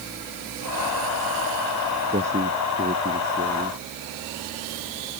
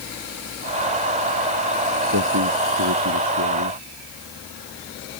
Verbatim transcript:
Thank you for listening to me.